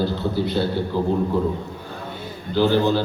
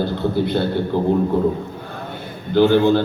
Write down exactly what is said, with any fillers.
খতিব সাহেবকে কবুল করুক। জোরে বলেন।